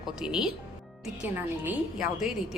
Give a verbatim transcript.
ಹಾಕೋತೀನಿ. ಇದಕ್ಕೆ ನಾನಿಲ್ಲಿ ಯಾವುದೇ ರೀತಿ